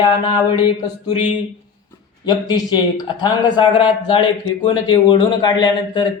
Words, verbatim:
नावडी कस्तुरी एकतीसशे एक. अथांग सागरात जाळे फेकून ते ओढून काढल्यानंतर